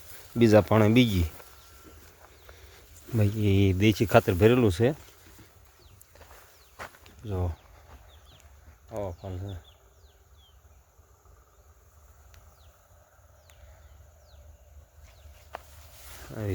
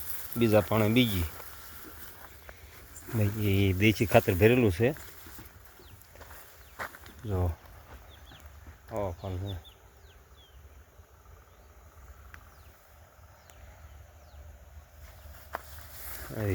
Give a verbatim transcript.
બીજા પાણે બીજી. ભાઈ દેશી ખાતર ભરેલું છે. જો આવો પણ છે.